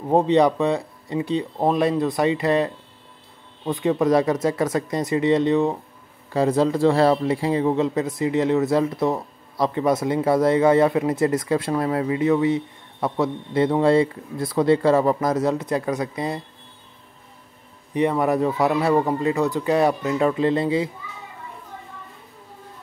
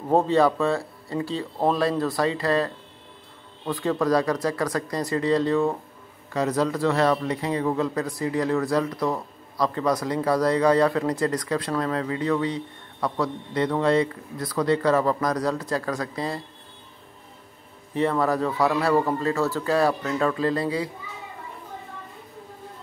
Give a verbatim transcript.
वो भी आप इनकी ऑनलाइन जो साइट है उसके ऊपर जाकर चेक कर सकते हैं। सी डी एल यू का रिज़ल्ट जो है आप लिखेंगे गूगल पर C D L U result तो आपके पास लिंक आ जाएगा, या फिर नीचे डिस्क्रिप्शन में मैं वीडियो भी आपको दे दूंगा एक, जिसको देखकर आप अपना रिज़ल्ट चेक कर सकते हैं। ये हमारा जो फॉर्म है वो कंप्लीट हो चुका है, आप प्रिंट आउट ले लेंगे।